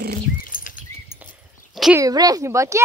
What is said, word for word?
Que vrai, ni baquet.